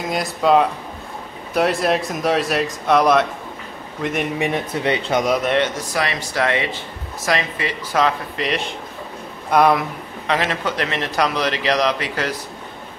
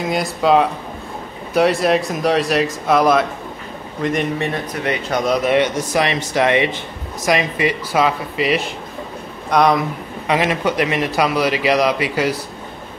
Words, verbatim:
this, but those eggs and those eggs are like within minutes of each other. They're at the same stage, same fit, type of fish. Um, I'm going to put them in a tumbler together because